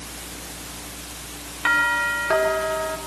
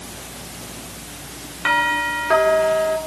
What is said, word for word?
(no speech)